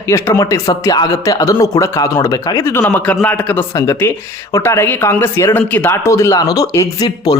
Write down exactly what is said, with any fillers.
ಎಷ್ಟರ ಮಟ್ಟಿಗೆ ಸತ್ಯ ಆಗುತ್ತೆ ಅದನ್ನು ಕೂಡ ಕಾದು ನೋಡಬೇಕಾಗಿದೆ. ಇದು ನಮ್ಮ ಕರ್ನಾಟಕದ ಸಂಗತಿ. ಒಟ್ಟಾರೆಯಾಗಿ ಕಾಂಗ್ರೆಸ್ ಎರಡಂಕಿ ದಾಟೋದಿಲ್ಲ ಅನ್ನೋದು ಎಕ್ಸಿಟ್ ಪೋಲ್